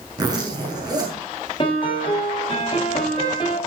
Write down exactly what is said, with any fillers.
(no speech)